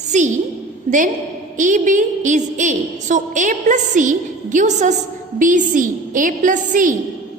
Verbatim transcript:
C, then E B is A. So A plus C gives us B C. A plus C.